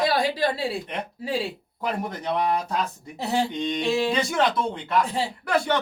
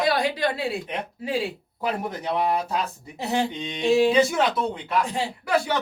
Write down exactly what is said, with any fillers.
Eyo hindi yo niri niri kwali muthenya wa Thursday eh ngecio ra tugwika ndocio